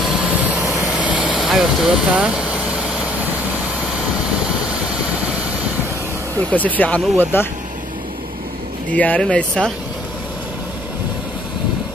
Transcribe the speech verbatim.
Ayo Toyota dhulka si fiican u wada diyaarinaysa